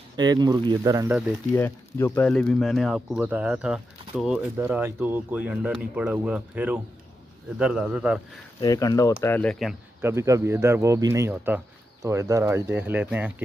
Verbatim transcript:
एक मुर्गी इधर अंडा देती है, जो पहले भी मैंने आपको बताया था। तो इधर आज तो कोई अंडा नहीं पड़ा हुआ, फिर इधर ज़्यादातर एक अंडा होता है, लेकिन कभी कभी इधर वो भी नहीं होता। तो इधर आज देख लेते हैं कि